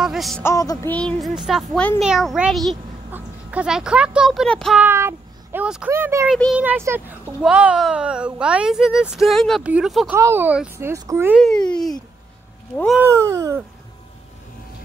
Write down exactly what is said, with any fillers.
harvest all the beans and stuff when they're ready. Because I cracked open a pod. It was cranberry bean. I said, whoa, why isn't this thing a beautiful color? It's this green. Whoa.